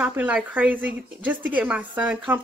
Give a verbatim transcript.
shopping like crazy just to get my son comfortable.